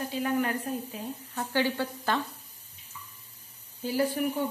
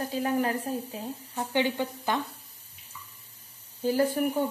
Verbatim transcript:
साठी लागणारे साहित्य आहे हा कढीपत्ता, हे लसूण खोबरं